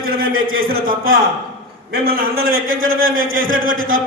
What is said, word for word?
మేము చేసిన తప్ప, మిమ్మల్ని అందరం ఎక్కించడమే మేము చేసినటువంటి తప్ప.